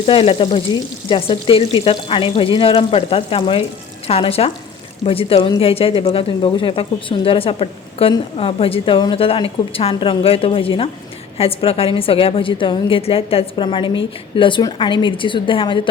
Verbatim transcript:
तळल्या तर भजी जास्त तेल पितात आणि भजी नरम पडतात, त्यामुळे छान अशा भजी तळून घ्यायच्या आहे। ते बघा तुम्ही बघू शकता खूप सुंदर असा पटकन भजी तळून होतात आणि खूप छान रंग येतो भजीना। ह्याच प्रकारे मी सगळ्या भजी तळून घेतल्या आहेत। त्याचप्रमाणे मी लसूण आणि मिरचीसुद्धा ह्यामध्ये